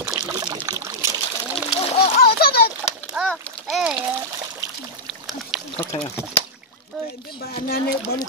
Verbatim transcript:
어, 어, 저는, 어, 예, 예. 같아요. Banane baru